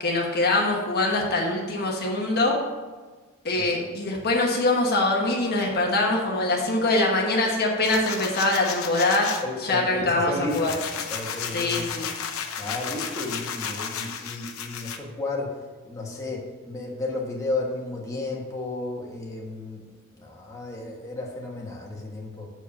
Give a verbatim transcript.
que nos quedábamos jugando hasta el último segundo, eh, y después nos íbamos a dormir y nos despertábamos como a las cinco de la mañana, así apenas empezaba la temporada, ya arrancábamos a jugar. Sí, sí. Y después jugar, no sé, ver los videos al mismo tiempo, eh, no, era fenomenal ese tiempo.